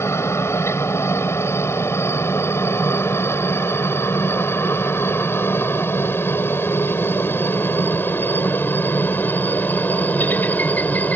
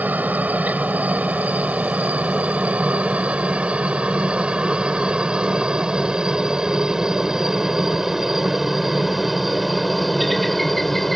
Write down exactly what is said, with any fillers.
(no speech)